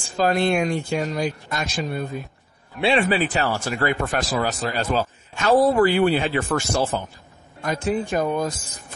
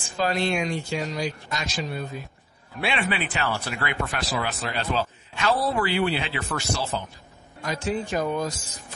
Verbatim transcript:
It's funny and he can make action movie. Man of many talents and a great professional wrestler as well. How old were you when you had your first cell phone? I think I was